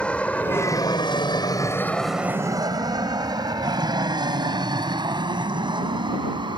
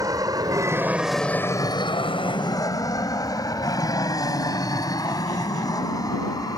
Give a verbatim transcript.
(no speech)